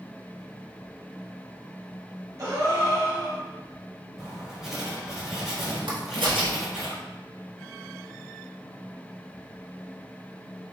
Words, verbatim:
(no speech)